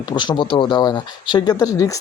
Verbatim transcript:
প্রশ্নপত্র দেওয়া হয় না, সেই ক্ষেত্রে রিস্ক